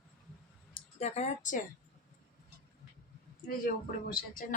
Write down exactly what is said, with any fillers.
দেখা যাচ্ছে? এই যে উপরে বসে আছে না।